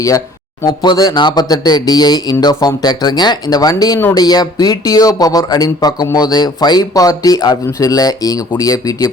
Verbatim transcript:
முப்பது நாற்பத்தெட்டு டிஐ இண்டோஃபார்ம் டிராக்டருங்க. இந்த வண்டியினுடைய பிடிஓ பவர் அப்படின்னு பார்க்கும்போது ஃபைவ் பார்ட்டி ஆப்ஷன்ஸில் இயங்கக்கூடிய பிடிஓ